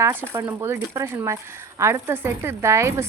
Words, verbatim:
torture பண்ணும்போது depression மாதிரி அடுத்த செட்டு தயவு